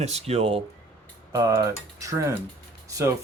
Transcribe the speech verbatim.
minuscule uh, trim. So